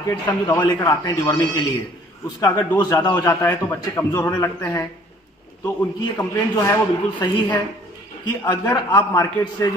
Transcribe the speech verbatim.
Market से हम जो दवा लेकर आते हैं डिवर्मिंग के लिए, उसका अगर डोज ज़्यादा हो जाता है तो बच्चे कमज़ोर होने लगते हैं। तो उनकी ये कंप्लेंट जो है वो बिल्कुल सही है कि अगर आप मार्केट से